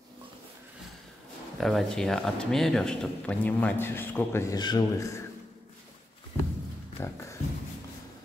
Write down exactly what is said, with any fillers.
Давайте я отмерю, чтобы понимать, сколько здесь живых. Так.